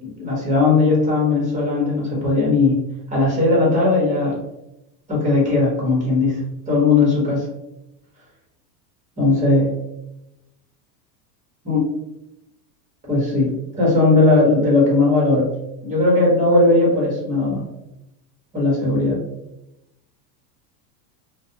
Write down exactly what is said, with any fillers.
La ciudad donde yo estaba en Venezuela antes no se podía ni a las seis de la tarde ya toque de queda, como quien dice. Todo el mundo en su casa. Entonces, mm, pues sí, esas son de, la- de lo que más valoro. Yo creo que no volvería por eso, nada más, por la seguridad.